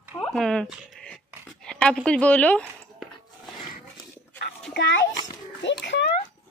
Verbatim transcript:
हाँ आप कुछ बोलो। गाइस देखा